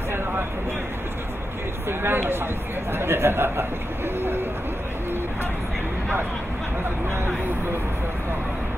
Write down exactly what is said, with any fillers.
So that I can see round the place. Yeah.